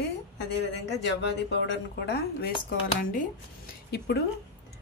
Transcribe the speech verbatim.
అదేవిధంగా జవ్వాది పౌడర్ని కూడా వేసుకోవాలండి. ఇప్పుడు